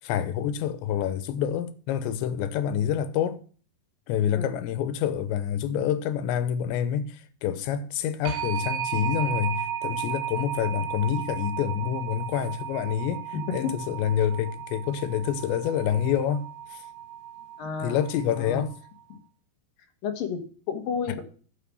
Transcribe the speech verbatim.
phải hỗ trợ hoặc là giúp đỡ, nhưng mà thực sự là các bạn ấy rất là tốt. Bởi vì là các bạn ấy hỗ trợ và giúp đỡ các bạn nam như bọn em ấy, kiểu set set up rồi trang trí, xong rồi thậm chí là có một vài bạn còn nghĩ cả ý tưởng mua món quà cho các bạn ấy, ấy. Nên thực sự là nhờ cái cái, cái câu chuyện đấy thực sự là rất là đáng yêu á. Thì À, lớp chị có thế không? đó. Lớp chị thì cũng vui,